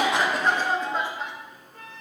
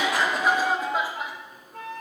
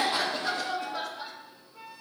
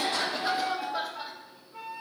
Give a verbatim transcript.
(no speech)